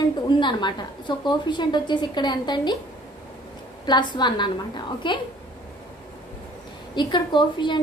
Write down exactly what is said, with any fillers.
ఉందన్నమాట. So coefficient వచ్చేసి ఇక్కడ ఎంత అండి, ప్లస్ వన్ అనమాట. ఓకే, ఇక్కడ కోఎఫిషియంట్